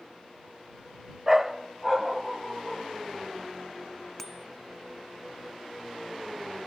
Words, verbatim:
(no speech)